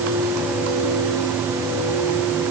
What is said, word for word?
(no speech)